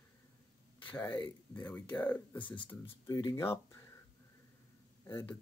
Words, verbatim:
Okay, there we go. The system's booting up. And